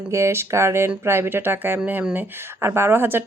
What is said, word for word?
gas current প্রাইভেটে টাকা এমনি এমনি আর বারো হাজার